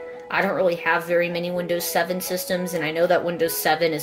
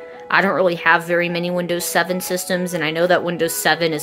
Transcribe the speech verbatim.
I don't really have very many Windows seven systems, and I know that Windows seven is